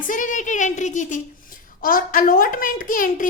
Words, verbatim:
accelerated entry की थी और अलॉटमेंट की एंट्री